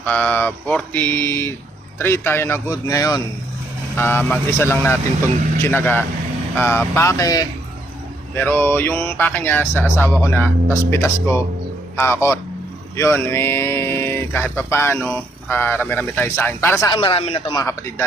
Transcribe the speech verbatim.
Uh, forty-three tayo na good ngayon. Uh, mag-isa lang natin itong chinaga. Uh, pake. Pero yung pake niya sa asawa ko na. Tapos pitas ko. Hakot. Yun. May kahit pa paano. Uh, rami-rami tayo sa akin. Para sa akin marami na ito mga kapatid.